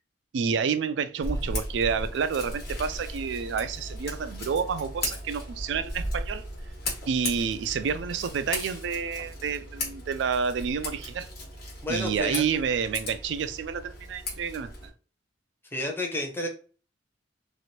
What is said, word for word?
Y ahí me enganchó mucho, porque claro, de repente pasa que a veces se pierden bromas o cosas que no funcionan en español y, y se pierden esos detalles de, de, de, de la, del idioma original. Bueno, y ahí me, me enganché y así me la terminé increíblemente. Fíjate que inter...